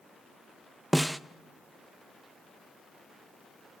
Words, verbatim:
(no speech)